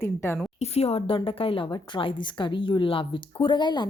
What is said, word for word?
తింటాను. If you are దొండకాయ lover, try this curry, you will love it. కూరగాయలు